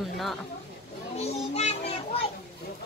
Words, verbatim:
เนาะ